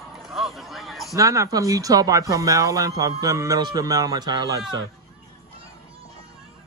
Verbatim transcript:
Oh, they're bringing it. No, not from Utah, but from Maryland. I've been in Middlesbrough, Maryland my entire life, so.